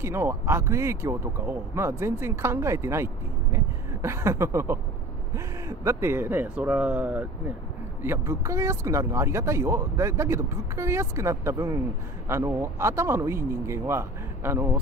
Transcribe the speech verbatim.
きの悪影響とかを、まあ、全然考えてないっていうねだってね、そらね、いや物価が安くなるのはありがたいよ。だ, だけど物価が安くなった分、あの頭のいい人間はあの